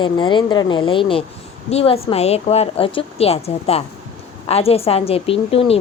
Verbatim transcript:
નરેન્દ્રને લઈને દિવસમાં એકવાર અચૂક ત્યાં જતા. આજે સાંજે પિન્ટુની